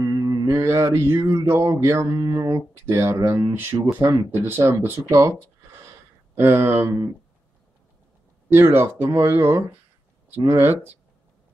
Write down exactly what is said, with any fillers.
Nu är det juldagen och det är den tjugofemte december såklart. Um, julafton var igår, som ni vet.